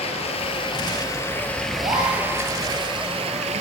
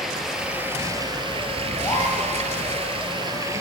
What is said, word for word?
(no speech)